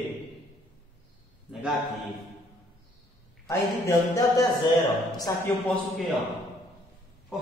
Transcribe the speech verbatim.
negativo. Aí de delta é zero. Isso aqui eu posso o quê, ó?